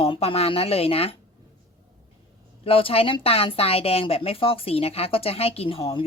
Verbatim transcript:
หอมประมาณนั้นเลยนะเราใช้น้ำตาลทรายแดงแบบไม่ฟอกสีนะคะก็จะให้กลิ่นหอม